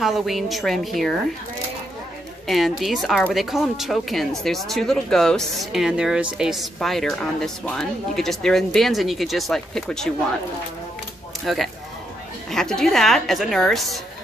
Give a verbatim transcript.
Halloween trim here, and these are what they call them tokens. There's two little ghosts and there's a spider on this one. You could just, they're in bins and you could just like pick what you want. Okay, I have to do that as a nurse.